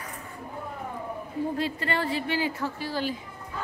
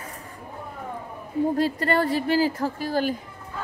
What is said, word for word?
मु भितर जीविनी थकी गली।